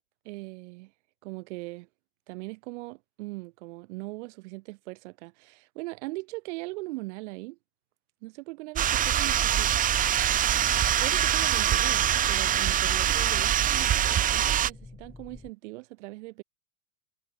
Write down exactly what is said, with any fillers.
Eh, como que también es como, mm, como no hubo suficiente esfuerzo acá. Bueno, han dicho que hay algo hormonal ahí. No sé por qué una vez escuché como que sí. Puede que sea por internet, pero como por lo que yo he visto, como que las personas necesitan como incentivos a través de